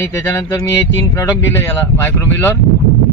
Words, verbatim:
त्याच्यानंतर मी हे तीन प्रॉडक्ट दिले याला, मायक्रोमिलर